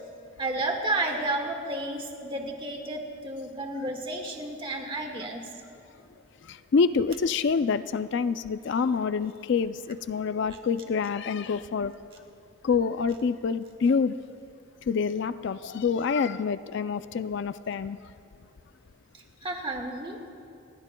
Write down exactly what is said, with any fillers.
I love the idea of a place dedicated to conversations and ideas. Me too. It's a shame that sometimes with our modern caves, it's more about quick grab and go for go or people glued to their laptops, though I admit I'm often one of them. Haha, me?